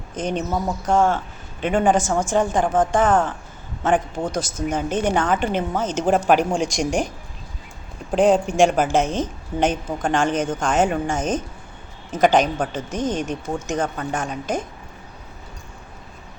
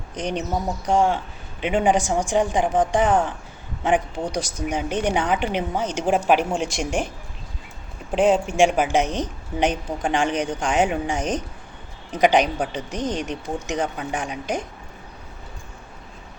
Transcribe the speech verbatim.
ఈ నిమ్మ మొక్క రెండున్నర సంవత్సరాల తర్వాత మనకు పూత వస్తుందండి. ఇది నాటు నిమ్మ, ఇది కూడా పడి మొలిచిందే. ఇప్పుడే పిందెలు పడ్డాయి, ఉన్నాయి ఒక నాలుగైదు కాయలు ఉన్నాయి. ఇంకా టైం పట్టుద్ది ఇది పూర్తిగా పండాలంటే.